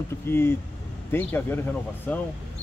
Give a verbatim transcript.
que tem que haver renovação.